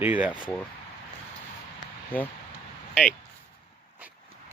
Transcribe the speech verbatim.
do that for. Yeah. Hey.